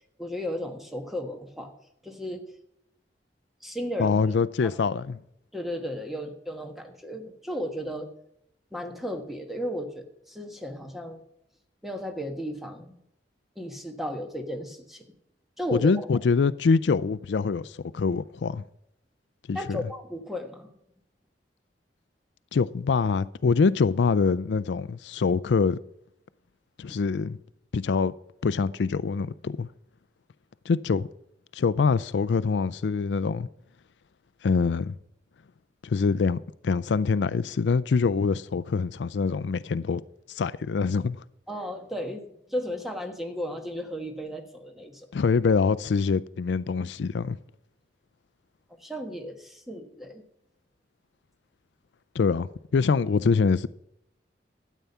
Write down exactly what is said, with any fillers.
我觉得有一种熟客文化，就是新的人哦，你说介绍人，对对对对，有有那种感觉，就我觉得蛮特别的，因为我觉得之前好像没有在别的地方意识到有这件事情。就我觉得，我觉得，我觉得居酒屋比较会有熟客文化，的确。但酒吧不会吗？酒吧，我觉得酒吧的那种熟客就是比较不像居酒屋那么多。就酒酒吧的熟客通常是那种，嗯、就是两两三天来一次，但是居酒屋的熟客很常是那种每天都在的那种，哦，对，就什么下班经过，然后进去喝一杯再走的那一种。喝一杯然后吃一些里面的东西这样。好像也是嘞。对啊，因为像我之前也是